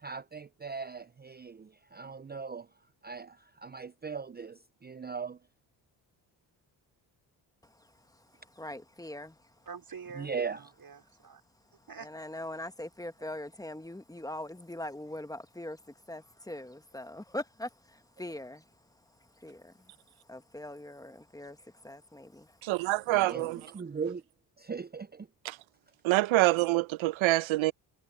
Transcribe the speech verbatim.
I think that, hey, I don't know, I I might fail this, you know. Right, fear. From fear. Yeah. Yeah. And I know when I say fear of failure, Tam, you, you always be like, well, what about fear of success too? So fear, fear of failure and fear of success, maybe. So my problem, my problem with the procrastination